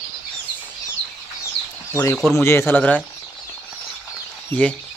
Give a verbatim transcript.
और एक और मुझे ऐसा लग रहा है ये